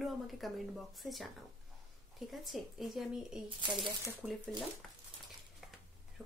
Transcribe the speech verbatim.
আমাকে কমেন্ট বক্সে জানাও, ঠিক আছে? এই যে আমি এই ক্যারি ব্যাগটা খুলে ফেললাম,